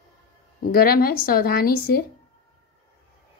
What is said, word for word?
गरम है, सावधानी से